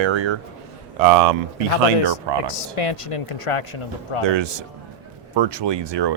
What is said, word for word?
barrier um, behind our products. Expansion and contraction of the product. There's virtually zero